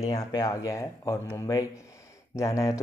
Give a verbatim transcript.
यहाँ पे आ गया है और मुंबई जाना है तो